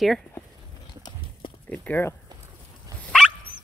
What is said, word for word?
Here. Good girl.